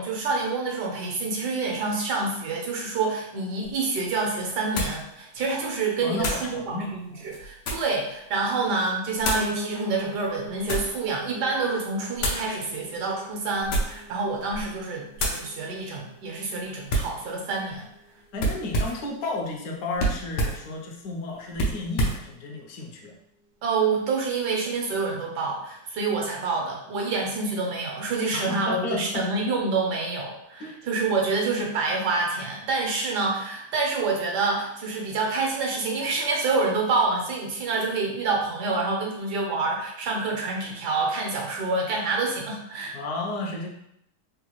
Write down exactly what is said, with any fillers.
就是少年宫的这种培训，其实有点像上学，就是说你一一学就要学三年，其实它就是跟你的书保持一致。对，然后呢，就相当于提升你的整个文文学素养，一般都是从初一开始学，学到初三。然后我当时就是就是学了一整，也是学了一整套，学了三年。哎，那你当初报这些班是说这父母老师的建议，你真的有兴趣？哦，都是因为身边所有人都报，所以我才报的。我一点兴趣都没有，说句实话，我什么用都没有，就是我觉得就是白花钱。但是呢。但是我觉得就是比较开心的事情，因为身边所有人都报嘛，所以你去那儿就可以遇到朋友，然后跟同学玩，上课传纸条、看小说，干啥都行。啊，是这。